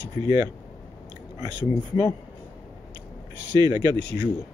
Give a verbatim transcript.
particulière à ce mouvement, c'est la guerre des Six Jours.